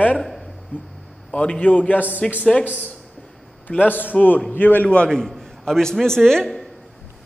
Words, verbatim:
और ये हो गया सिक्स एक्स प्लस फोर, ये वैल्यू आ गई। अब इसमें से